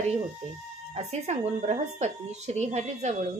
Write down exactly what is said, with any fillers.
होते असे सांगून बृहस्पती श्रीहरीजवळून